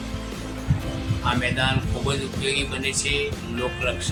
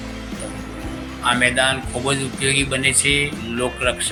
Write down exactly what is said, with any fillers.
આ મેદાન ખૂબ જ ઉપયોગી બને છે લોકરક્ષા